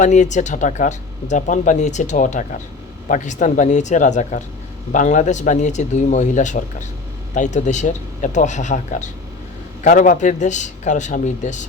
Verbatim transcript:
বানিয়েছে ঠাটাকার, জাপান বানিয়েছে ঠটাকার, পাকিস্তান বানিয়েছে রাজাকার, বাংলাদেশ বানিয়েছে দুই মহিলা সরকার। তাই তো দেশের এত হাহাকার। কারো বাপের দেশ, কারো স্বামীর দেশ।